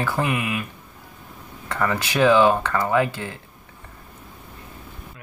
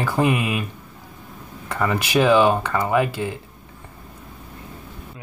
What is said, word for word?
clean, kind of chill, kind of like it.